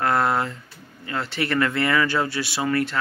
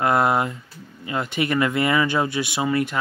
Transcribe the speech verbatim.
uh, uh, taken advantage of just so many times.